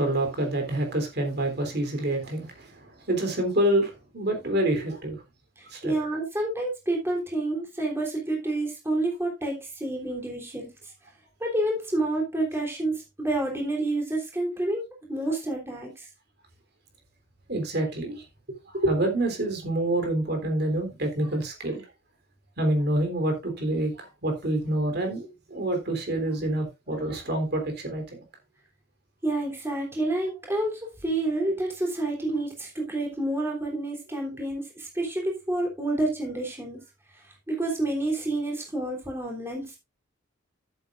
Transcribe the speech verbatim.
or locker that hackers can bypass easily, I think. It's a simple but very effective step. Yeah, sometimes people think cybersecurity is only for tech savvy individuals. But even small precautions by ordinary users can prevent most attacks. Exactly. Awareness is more important than your technical skill. I mean, knowing what to click, what to ignore, and what to share is enough for a strong protection, I think. Yeah, exactly. Like, I also feel that society needs to create more awareness campaigns, especially for older generations, because many seniors fall for online